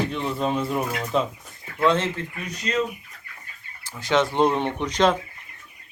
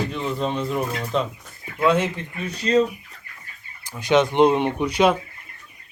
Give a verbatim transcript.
діло з вами зробимо. Так, ваги підключив. Зараз ловимо курчат.